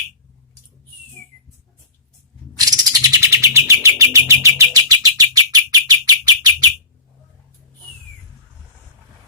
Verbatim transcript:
(no speech)